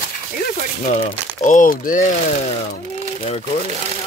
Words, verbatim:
Are you recording? No, no. Oh, damn. Can I record it?